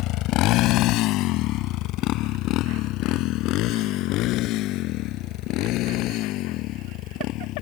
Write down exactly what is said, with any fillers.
(no speech)